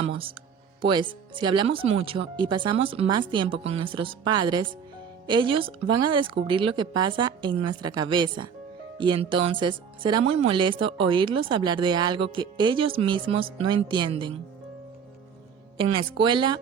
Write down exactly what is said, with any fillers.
Pues, si hablamos mucho y pasamos más tiempo con nuestros padres, ellos van a descubrir lo que pasa en nuestra cabeza, y entonces será muy molesto oírlos hablar de algo que ellos mismos no entienden. En la escuela